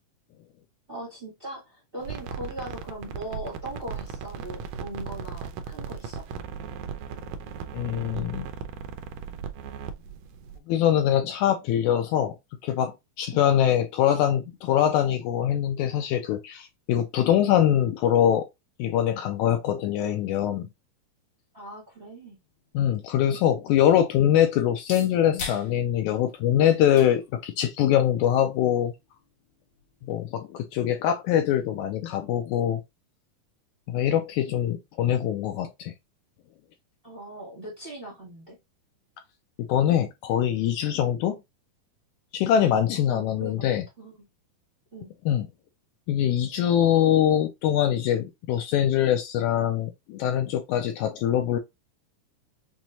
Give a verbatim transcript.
어, 진짜? 여긴 거기 가서 그럼 뭐 어떤 거 했어? 뭐 본 거나 한 거 있어? 음, 거기서는 그냥 차 빌려서 이렇게 막 주변에 돌아다, 돌아다니고 했는데 사실 그 미국 부동산 보러 이번에 간 거였거든요, 여행 겸. 아, 그래. 음, 그래서 그 여러 동네, 그 로스앤젤레스 안에 있는 여러 동네들 이렇게 집 구경도 하고, 뭐 막 그쪽에 카페들도 많이 가보고, 약간 이렇게 좀 보내고 온 것 같아. 어, 며칠이나 갔는데? 이번에 거의 이 주 정도? 시간이 많지는 어, 그래, 않았는데, 많다. 응. 음, 이게 이 주 동안 이제 로스앤젤레스랑 다른 쪽까지 다 둘러볼